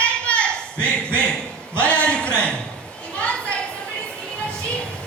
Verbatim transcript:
Help us! Wait, wait. Why are you crying? In one side, somebody is killing a sheep.